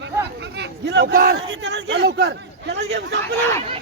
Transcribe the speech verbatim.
लवकर लवकर